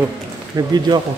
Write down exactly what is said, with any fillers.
Le video